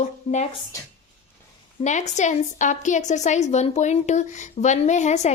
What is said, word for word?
next next आपकी exercise one point one में है